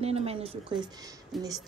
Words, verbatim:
in a manager's request, and this